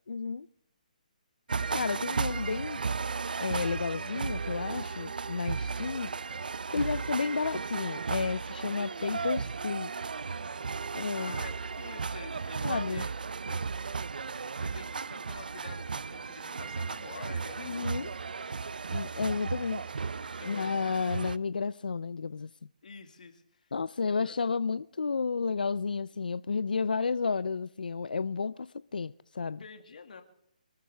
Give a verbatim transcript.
Uhum. Cara, tem um jogo bem é, legalzinho, que eu acho, na Steam. Ele deve ser bem baratinho. É, se chama Papers, Please. É, sabe? Uhum. É, exatamente. Na, na imigração, né? Digamos assim. Isso, isso. Nossa, eu achava muito legalzinho, assim. Eu perdia várias horas, assim. É um é um bom passatempo, sabe? Perdia, não.